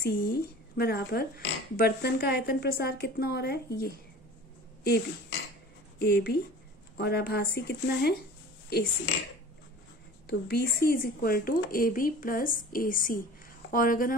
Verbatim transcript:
सी बराबर बर्तन का आयतन प्रसार कितना हो रहा है, ये ए बी, ए बी और आभासी कितना है, ए सी। तो B C is equal to A B plus ए सी। और अगर हम